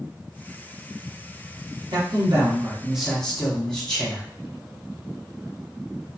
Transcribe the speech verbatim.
Captain Baumgarten sat still in his chair.